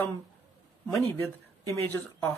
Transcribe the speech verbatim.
some money with images of